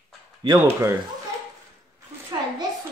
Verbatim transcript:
Yellow car. Okay. We'll try this one.